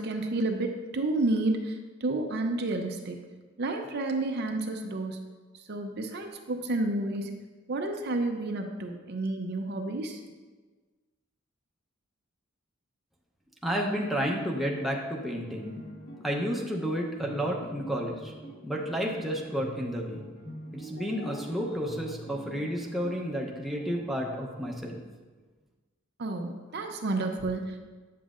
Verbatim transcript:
can feel a bit too neat, too unrealistic. Life rarely hands us those. So, besides books and movies, what else have you been up to? Any new hobbies? I've been trying to get back to painting. I used to do it a lot in college, but life just got in the way. It's been a slow process of rediscovering that creative part of myself. Oh, that's wonderful.